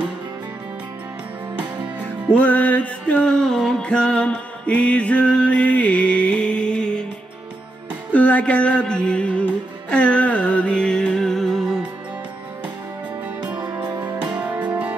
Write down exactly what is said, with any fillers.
Words don't come easily. Like I love you, I love you.